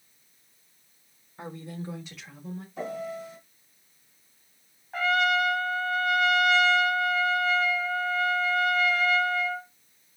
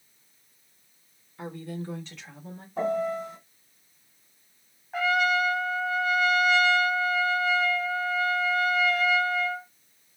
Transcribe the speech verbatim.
Are we then going to travel like that?